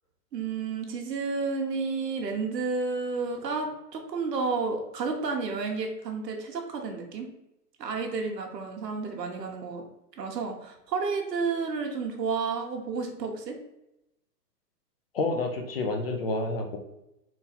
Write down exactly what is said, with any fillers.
음 디즈니랜드가 쪼끔 더 가족 단위 여행객한테 최적화된 느낌? 아이들이나 그런 사람들이 많이 가는 거라서 퍼레이드를 좀 좋아하고 보고 싶어 혹시? 어, 나 좋지. 완전 좋아하고.